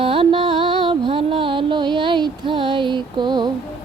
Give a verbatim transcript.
না ভালা লয়াই থাইকো।